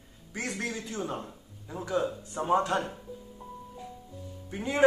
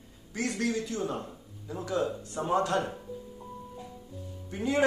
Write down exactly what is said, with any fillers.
Piece B with you എന്നാണ്, നിങ്ങൾക്ക് സമാധാനം. പിന്നീട്